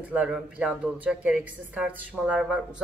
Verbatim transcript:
ön planda olacak. Gereksiz tartışmalar var.